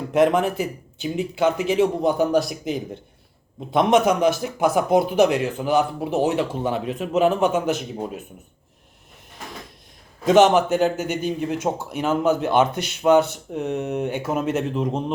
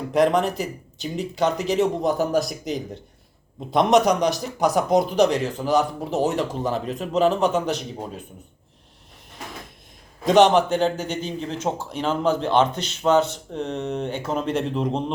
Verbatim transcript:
permanente kimlik kartı geliyor, bu vatandaşlık değildir. Bu tam vatandaşlık, pasaportu da veriyorsunuz. Artık burada oy da kullanabiliyorsunuz. Buranın vatandaşı gibi oluyorsunuz. Gıda maddelerinde dediğim gibi çok inanılmaz bir artış var. Ee, ekonomide bir durgunluk